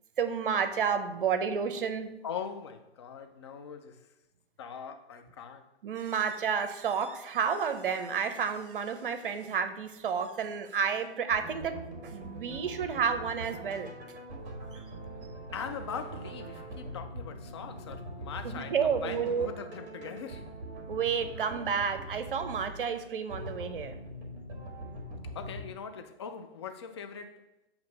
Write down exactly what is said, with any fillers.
So matcha body lotion, Oh my god, no, just stop. I can't. matcha socks. How about them? I found one of my friends have these socks, and I pre- I think that we should have one as well. I'm about to leave if you keep talking about socks or matcha. I combine both of them together. Wait, come back. I saw matcha ice cream on the way here. Okay, you know what? Let's. Oh, what's your favorite